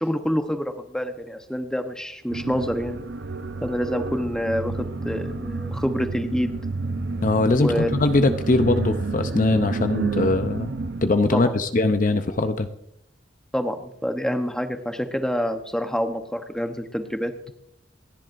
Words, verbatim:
الشغل كله خبرة، خد بالك يعني أسنان ده مش مش نظر يعني. أنا لازم أكون آه، واخد آه، خبرة الإيد اه لازم تكون و... شغال بايدك كتير برضه في اسنان عشان ت- تبقى طبعا متمرس جامد يعني في الحوار ده. طبعا فدي أهم حاجة، فعشان كده بصراحة أول ما أتخرج أنزل تدريبات